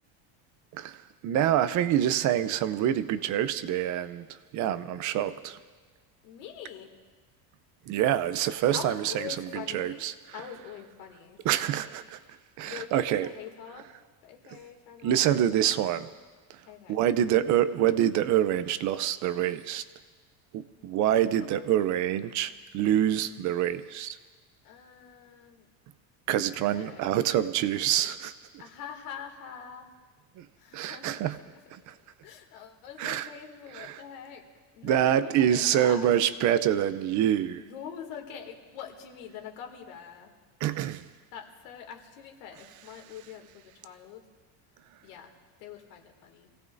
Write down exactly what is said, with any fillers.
No, I think you're just saying some really good jokes today, and yeah, I'm, I'm shocked. Me? Yeah, it's the first I time you're was saying always some good funny. jokes. I was always funny. You're being a Okay, hater, but it's very funny. listen to this one. Okay. Why did the or- why did the orange lose the race? Why did the orange lose the race? Um, Because it ran out of juice. ah, ha ha ha. That was so crazy. What the heck? No, That is so much better than you. yours was okay. What do you mean? Then a gummy bear? That's so. Actually, to be fair, if my audience was a child, yeah, they would find it funny.